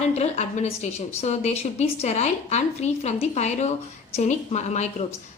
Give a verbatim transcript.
parenteral administration. So they should be sterile and free from the pyrogenic mi- microbes.